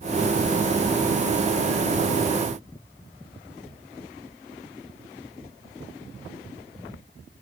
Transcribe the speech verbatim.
(no speech)